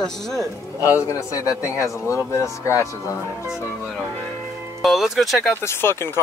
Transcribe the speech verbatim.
This is it. I was gonna say that thing has a little bit of scratches on it. Just a little bit. Oh, let's go check out this fucking car.